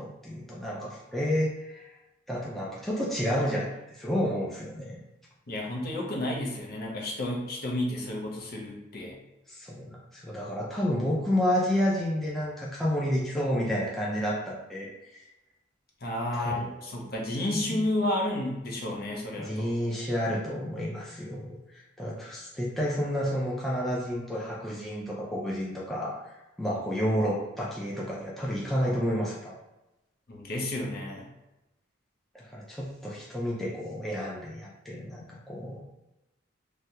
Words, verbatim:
っていうと、なんかそれだとなんかちょっと違うじゃんってすごい思うんですよね。いや、本当良くないですよね。なんか人、人見てそういうことするって。そうなんですよ。だから多分僕もアジア人でなんかカモにできそうみたいな感じだったんで、多ああ、分そっか、人種はあるんでしょうね、それだと。人種あると思いますよ。だから絶対そんなそのカナダ人っぽい白人とか黒人とか、まあこうヨーロッパ系とかには多分行かないと思いますよ、多分。ですよね。だからちょっと人見てこう選んでやってるなんかこう、